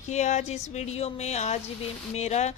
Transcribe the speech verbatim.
कि आज इस वीडियो में आज भी मेरा